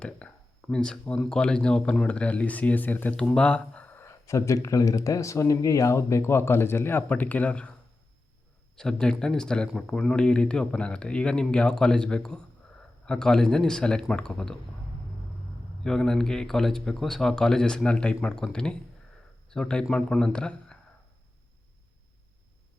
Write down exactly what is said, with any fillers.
Means ಒಂದು ಕಾಲೇಜ್ನ open ಮಾಡಿದ್ರೆ ಅಲ್ಲಿ ಸಿ ಎಸ್ ಇರುತ್ತೆ, ತುಂಬ ಸಬ್ಜೆಕ್ಟ್ಗಳಿರುತ್ತೆ. ಸೊ ನಿಮಗೆ ಯಾವ್ದು ಬೇಕೋ ಆ ಕಾಲೇಜಲ್ಲಿ ಆ ಪರ್ಟಿಕ್ಯುಲರ್ ಸಬ್ಜೆಕ್ಟ್ನ ನೀವು ಸೆಲೆಕ್ಟ್ ಮಾಡ್ಕೊಂಡು ನೋಡಿ ಈ ರೀತಿ ಓಪನ್ ಆಗುತ್ತೆ. ಈಗ ನಿಮ್ಗೆ ಯಾವ ಕಾಲೇಜ್ ಬೇಕೋ ಆ ಕಾಲೇಜ್ನ ನೀವು ಸೆಲೆಕ್ಟ್ ಮಾಡ್ಕೋಬೋದು. ಇವಾಗ ನನಗೆ ಈ ಕಾಲೇಜ್ ಬೇಕು, ಸೊ ಆ ಕಾಲೇಜ್ ಹೆಸರು ನಾನು ಟೈಪ್ ಮಾಡ್ಕೊತೀನಿ. ಸೊ ಟೈಪ್ ಮಾಡ್ಕೊಂಡ ನಂತರ